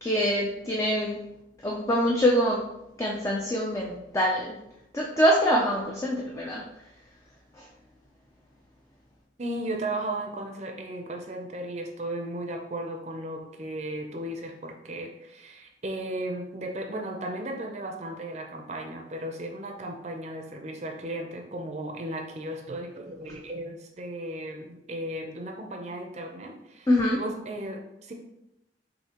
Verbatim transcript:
que tienen, ocupan mucho como cansancio mental. Tú, tú has trabajado en call center, ¿verdad? Sí, yo he trabajado en call ce- en call center y estoy muy de acuerdo con lo que tú dices porque, eh, depe- bueno, también depende bastante de la campaña, pero si es una campaña de servicio al cliente como en la que yo estoy, que es de, eh, de una compañía de internet, Ujú. pues eh, sí